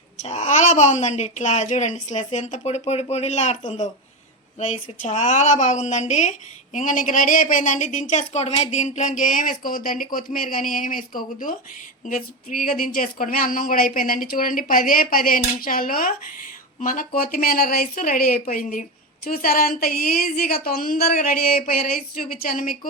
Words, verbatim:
చాలా బాగుందండి. ఇట్లా చూడండి అసలు ఎంత పొడి పొడి పొడిలా ఆడుతుందో రైస్. చాలా బాగుందండి. ఇంకా నీకు రెడీ అయిపోయిందండి, దించేసుకోవడమే. దీంట్లో ఇంకేం వేసుకోవద్దండి, కొత్తిమీర కానీ ఏం వేసుకోవద్దు, ఇంకా ఫ్రీగా దించేసుకోవడమే. అన్నం కూడా అయిపోయిందండి. చూడండి పదే పదిహేను నిమిషాల్లో మన కొత్తిమీర రైస్ రెడీ అయిపోయింది. చూసారా ఎంత ఈజీగా తొందరగా రెడీ అయిపోయే రైస్ చూపించాను మీకు.